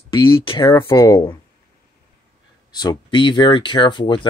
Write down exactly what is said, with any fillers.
Be careful. So be very careful with that.